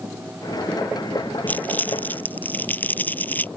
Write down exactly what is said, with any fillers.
(no speech)